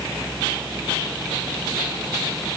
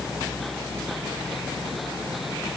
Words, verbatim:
(no speech)